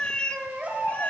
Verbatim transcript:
(no speech)